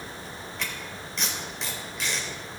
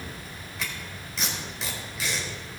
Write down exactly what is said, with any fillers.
(no speech)